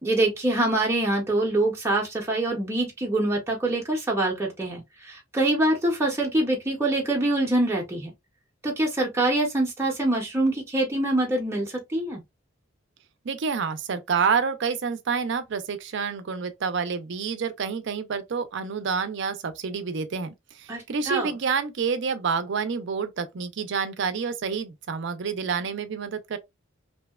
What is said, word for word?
जी देखिए, हमारे यहाँ तो लोग साफ-सफाई और बीज की गुणवत्ता को लेकर सवाल करते हैं। कई बार तो फसल की बिक्री को लेकर भी उलझन रहती है। तो क्या सरकार या संस्था से मशरूम की खेती में मदद मिल सकती है? देखिए हाँ, सरकार और कई संस्थाएं ना प्रशिक्षण, गुणवत्ता वाले बीज और कहीं कहीं पर तो अनुदान या सब्सिडी भी देते हैं। अच्छा, कृषि विज्ञान केंद्र या बागवानी बोर्ड तकनीकी जानकारी और सही सामग्री दिलाने में भी मदद कर